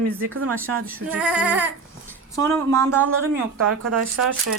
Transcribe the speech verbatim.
Kızım aşağı düşüreceksin. Sonra mandallarım yoktu arkadaşlar. Şöyle